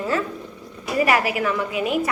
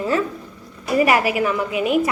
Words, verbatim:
ഇതിൻ്റെ അകത്തേക്ക് നമുക്കിനി